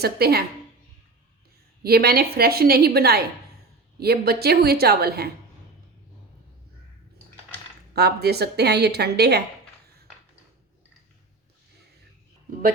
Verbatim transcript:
सकते हैं। ये मैंने फ्रेश नहीं बनाए, ये बचे हुए चावल हैं। आप देख सकते हैं ये ठंडे हैं।